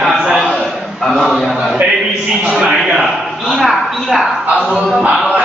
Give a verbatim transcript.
大声，他跟我一样的。A、B、C 是哪一个？ B 啦 ，B 啦。他说拿过来。